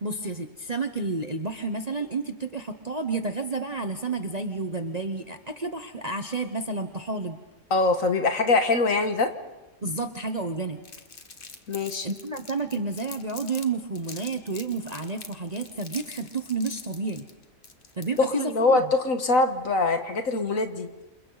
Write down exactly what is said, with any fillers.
بصي يا ستي، سمك ال- البحر مثلا انت بتبقي حطاه بيتغذى بقى على سمك زيه جمبري، اكل بحر، اعشاب مثلا، طحالب. اه، فبيبقى حاجة حلوة يعني ده. بالظبط، حاجه اورجانيك. ماشي. انما سمك المزارع بيقعدوا يرموا في هرمونات ويرموا في اعلاف وحاجات، فبيدخل تخن مش طبيعي، فبيبقى فيه تخن اللي هو زفاره. التخن بسبب الحاجات الهرمونات دي.